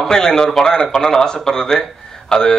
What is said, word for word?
கம்பெனியில் இன்னொரு படம் எனக்கு பண்ணணும்னு ஆசைப்படுறது அது